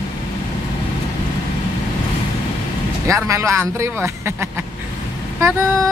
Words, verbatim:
Ya melu antri, Pak. Aduh.